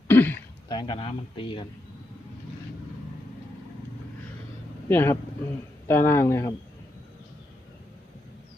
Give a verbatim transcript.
แตงกับน้ำมันตีกันเนี่ยครับตานางเนี่ยครับ